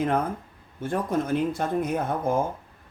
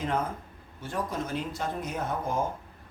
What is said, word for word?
는 무조건 은인 자중해야 하고